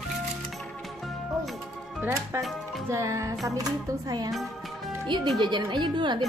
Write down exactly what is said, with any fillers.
Oh iya. Berapa? Sambil dihitung sayang. Yuk dijajanin aja dulu nanti